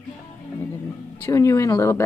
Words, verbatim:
I'm going to tune you in a little bit.